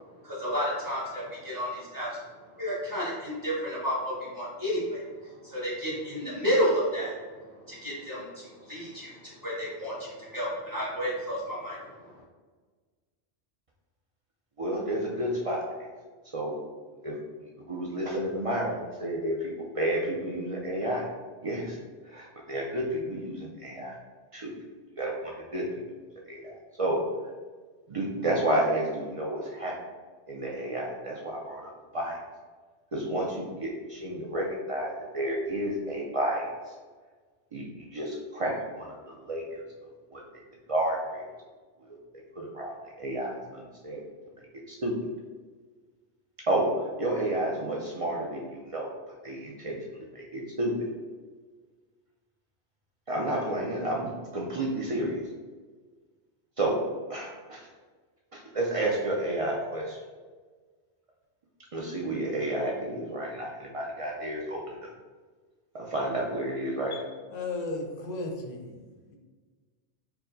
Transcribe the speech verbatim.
Because a lot of times that we get on these apps, we're kind of indifferent about what we want anyway. So they get in the middle of that to get them to lead you to where they want you to go. And I'll go ahead and close my mic. Well, there's a good spot to this. So if we was listening to Myron, he said there are people, bad people using A I. Yes, but there are good people using A I too. You got to want the good people using A I. So do, that's why I asked, do you know what's happening in the A I? That's why I brought up the bias. Because once you can get the machine to recognize that there is a bias, you, you just cracked one of the layers of what they, the guardrails, if you will, that they put around the A I's understanding to make it stupid. Oh, your A I is much smarter than you know, but they intentionally make it stupid. I'm not playing. I'm completely serious. So let's ask your A I a question. Let's see where your A I is right now. Anybody got theirs opened up? I'll find out where it is right now. Uh, question.